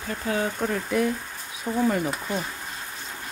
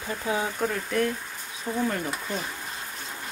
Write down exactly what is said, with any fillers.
팔팔 끓을 때 소금을 넣고